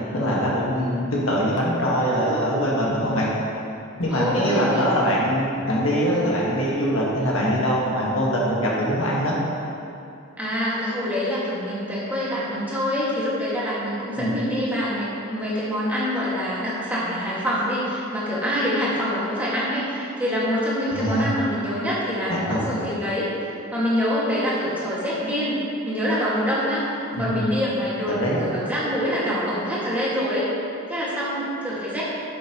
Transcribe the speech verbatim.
Tức là bánh, ừm, tương tự như bánh trôi ở ở quê mình, đúng hông bạn? Nhưng mà cái cái lần đó là bạn bạn đi á là bạn đi du lịch hay là bạn đi đâu mà bạn vô tình bạn gặp được cái món ăn đó? À, cái hồi đấy là, kiểu, mình về quê bạn mình chơi ấy, thì lúc đấy là bạn mình cũng dẫn Ừm. mình đi vào mấy mấy cái món ăn, gọi là, đặc sản ở Hải Phòng đi, mà, kiểu, ai đến Hải Phòng là cũng phải ăn ấy. Thì là một trong những cái món ăn À, mà mình nhớ nhất thì là cái món sồi tím đấy. Mà mình nhớ hôm đấy là, kiểu, trời rét điên, mình nhớ là vào mùa đông nhá, bọn mình Ừm, đi ở ngoài thật đường mà, đấy. kiểu, cảm giác mũi là đỏ ửng hết cả lên rồi ấy. Thế là xong, kiểu, thấy rét